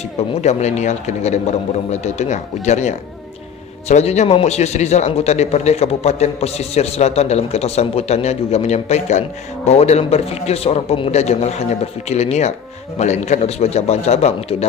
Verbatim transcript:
Si pemuda milenial ke negara barang-barang Melantai Tengah, ujarnya. Selanjutnya, Mahmud Syed Rizal, anggota D P R D Kabupaten Pesisir Selatan, dalam kata sambutannya juga menyampaikan bahawa dalam berfikir seorang pemuda janganlah hanya berfikir linear, melainkan harus bercabang-cabang untuk dapat